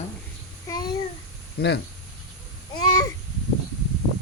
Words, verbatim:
นึ่ง